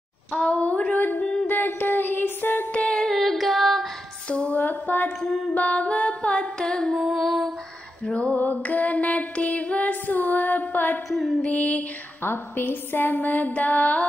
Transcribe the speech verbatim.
අවුරුද්දට හිස තෙල්ගා සුවපත් බව පතමු රෝග නැතිව සුවපත් වී අපි සැමදා